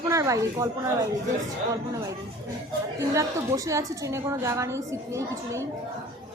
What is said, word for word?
কল্পনার বাইরে কল্পনার বাইরে জাস্ট কল্পনার বাইরে। তিন রাত তো বসে আছি ট্রেনে, কোনো জায়গা নেই, সিট নেই, কিছু নেই।